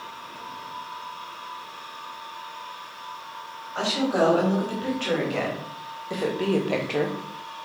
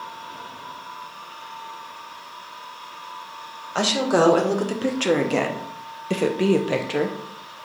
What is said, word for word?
I shall go and look at the picture again, if it be a picture.